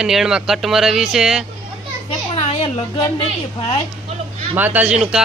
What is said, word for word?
નેણમાં cut મરાવી છે માતાજી નું